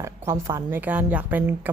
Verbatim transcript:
ความฝันในการอยากเป็น